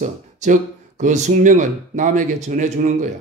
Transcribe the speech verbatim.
즉 그 숙명을 남에게 전해주는 거야.